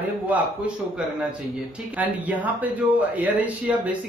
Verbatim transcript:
है वो आपको शो करना चाहिए, ठीक है। एंड यहाँ पे जो एयर एशिया बेसिक